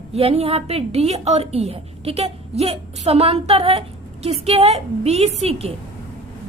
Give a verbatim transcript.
यानी यहाँ पे डी और ई है, ठीक है। ये समांतर है किसके है, बी सी के,